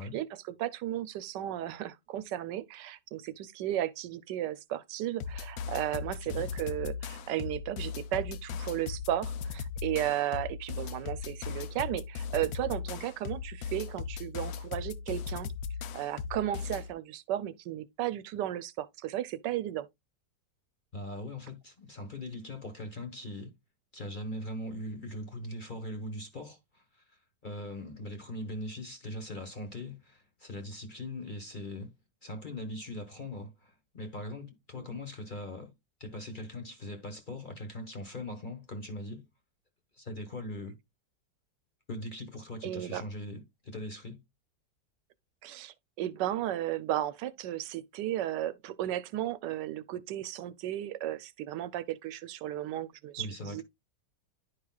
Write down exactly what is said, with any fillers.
particulier parce que pas tout le monde se sent, heu, concerné. Donc c'est tout ce qui est activité, heu, sportive. Heu, moi, c'est vrai qu'à une époque, j'étais pas du tout pour le sport et heu et puis bon, maintenant c'est c'est le cas. Mais, heu, toi, dans ton cas, comment tu fais quand tu veux encourager quelqu'un, heu, à commencer à faire du sport, mais qui n'est pas du tout dans le sport? Parce que c'est vrai que c'est pas évident. Bah, ouais, en fait, c'est un peu délicat pour quelqu'un qui qui a jamais vraiment eu eu le goût de l'effort et le goût du sport. Hem, bah, les premiers bénéfices, déjà, c'est la santé, c'est la discipline et c'est c'est un peu une habitude à prendre. Mais par exemple, toi, comment est-ce que tu as tu passé quelqu'un qui faisait pas de sport à quelqu'un qui en fait maintenant, comme tu m'as dit? Ça a été quoi le le déclic pour toi qui t'a Et fait ben changer d'état d'esprit? et ben, heu, bah, en fait, heu, c'était, heu, p honnêtement, heu, le côté santé, heu, c'était vraiment pas quelque chose sur le moment que je me Oui, suis c'est vrai que dit